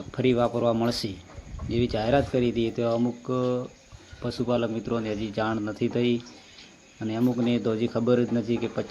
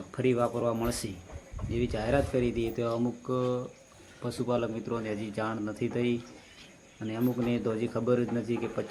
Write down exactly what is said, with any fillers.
ફરી વાપરવા મળશે જેવી જાહેરાત કરી હતી, તો અમુક પશુપાલક મિત્રોને હજી જાણ નથી થઈ અને અમુકને તો હજી ખબર જ નથી કે